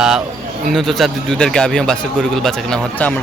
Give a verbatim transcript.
উন্নত জাতের দুধের গাভী এবং বাছুর গরুগুলো বেচাকেনা হচ্ছে। আমরা